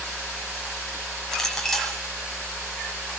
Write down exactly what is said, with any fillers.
(no speech)